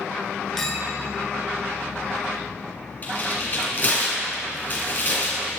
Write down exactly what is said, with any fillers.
(no speech)